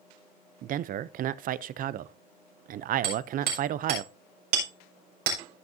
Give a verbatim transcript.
Denver cannot fight Chicago, and Iowa cannot fight Ohio.